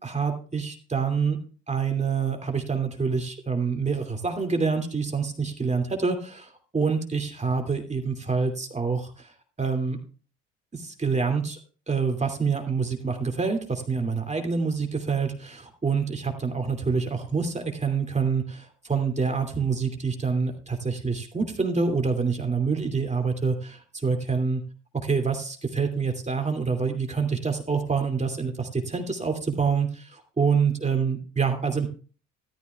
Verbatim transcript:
habe ich dann eine habe ich dann natürlich, ähm, mehrere Sachen gelernt, die ich sonst nicht gelernt hätte. Und ich habe ebenfalls auch, ähm, s gelernt, äh, was mir am Musikmachen gefällt, was mir an meiner eigenen Musik gefällt. Und ich habe dann auch natürlich auch Muster erkennen können von der Art von Musik, die ich dann tatsächlich gut finde oder wenn ich an 'ner Müllidee arbeite, zu erkennen: „Okay, was gefällt mir jetzt daran oder wei wie könnte ich das aufbauen, um das in etwas Dezentes aufzubauen?“ Und, ähm, ja, also